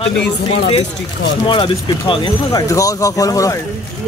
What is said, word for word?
हमारा बिस्किट खा गए। दिखाओ दिखाओ खोलो खोलो।